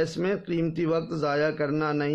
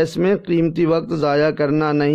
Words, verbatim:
इसमें कीमती वक्त ज़ाया करना नहीं।